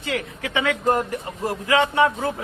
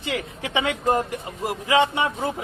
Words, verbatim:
કે તમે ગુજરાતના ગ્રુપ